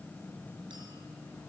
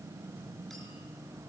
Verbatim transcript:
(no speech)